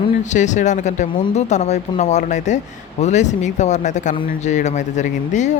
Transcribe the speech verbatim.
Convince చేసేయడానికంటే ముందు తన వైపు ఉన్న వాళ్ళనైతే వదిలేసి మిగతా వారిని అయితే కన్విన్స్ చేయడం అయితే జరిగింది.